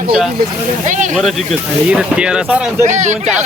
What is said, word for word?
बरं जिंकत दोन चार